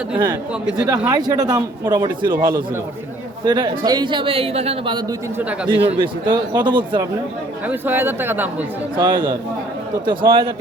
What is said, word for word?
হ্যাঁ, যেটা হাই সেটা দাম মোটামুটি ছিল, ভালো ছিল। তো এটা এই হিসাবে এই বাগানে বাজার দুই তিনশো টাকা বেশি। তো কত বলছেন আপনি? আমি ছয় হাজার টাকা দাম বলছি। ছয় হাজার তো ছয় হাজার